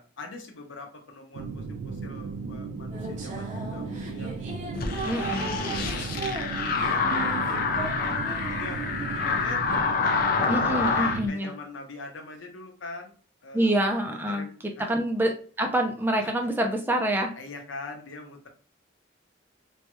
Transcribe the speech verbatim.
ada sih beberapa penemuan fosil-fosil ma manusia zaman dahulu yang yang yang kita lihat kan, Mhm eee, mhm, kayak iya. zaman Nabi Adam aja dulu kan, Iya, eee, heeh, mencari kita kan be apa, mereka kan besar-besar ya. Iya kan, dia muter